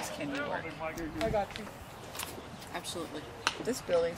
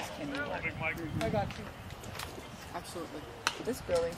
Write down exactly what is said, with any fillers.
Can you work? I got you. Absolutely. This building